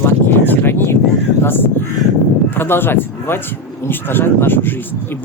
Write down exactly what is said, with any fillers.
блокировать, тиранию, нас продолжать убивать, уничтожать нашу жизнь. И